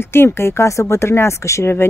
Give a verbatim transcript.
timp că e ca să bătrânească și reveni.